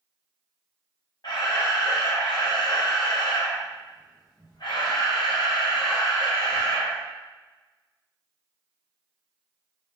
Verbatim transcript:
(no speech)